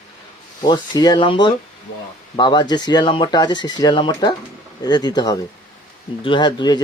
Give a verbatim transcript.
ও serial number, বাবার যে serial নম্বরটা আছে সেই সিরিয়াল নম্বরটা এদের দিতে হবে। দু হাজার দুইয়ে